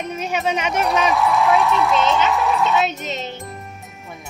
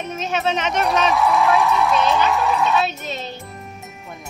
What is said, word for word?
And we have another vlog for today. Asa na si R J? Wala.